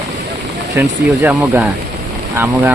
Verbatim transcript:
friends ये आम गाँ आम गाँ